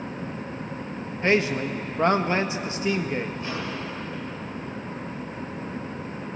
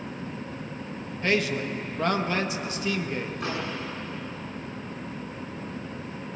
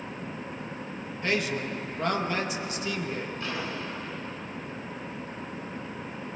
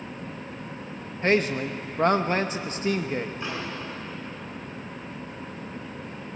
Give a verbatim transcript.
Occasionally, Brown glanced at the steam gauge.